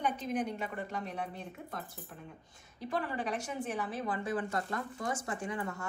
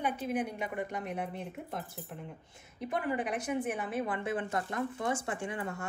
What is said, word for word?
Lucky வினர் நீங்களா கூட இருக்கலாம். எல்லாருமே இதுக்கு பார்ட்டிசிபேட் பண்ணுங்க. இப்போ நம்மளோட கலெக்ஷன்ஸ் எல்லாமே ஒன் பை ஒன் பார்க்கலாம். ஃபர்ஸ்ட் பார்த்தீங்கன்னா நம்ம